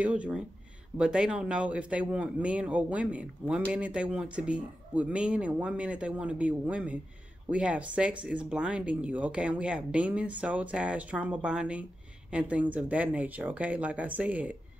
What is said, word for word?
children, but they don't know if they want men or women. One minute they want to be with men, and one minute they want to be with women. We have sex is blinding you, okay? And we have demons, soul ties, trauma bonding, and things of that nature, okay? Like I said,